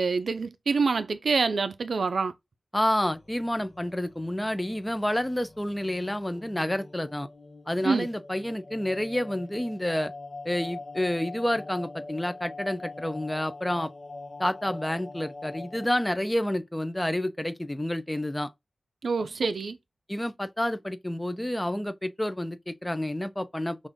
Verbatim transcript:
இதுக்கு தீர்மானத்துக்கு அந்த இடத்துக்கு வர்றான். ஆ தீர்மானம் பண்றதுக்கு முன்னாடி, இவன் வளர்ந்த சூழ்நிலையெல்லாம் வந்து நகரத்தில தான். அதனால ம். இந்த பையனுக்கு நிறைய வந்து இந்த அ இவ் அ இதுவா இருக்காங்க பார்த்தீங்களா? கட்டடம் கட்டுறவங்க, அப்புறம் தாத்தா பேங்க்ல இருக்காரு. இதுதான் நெறைய இவனுக்கு வந்து அறிவு கிடைக்குது இவங்கள்ட்டேருந்து தான். ஓ! அப்போ சரி. இவன் பத்தாவது படிக்கும்போது அவங்க பெற்றோர் வந்து கேட்குறாங்க, "என்னப்பா பண்ண போ"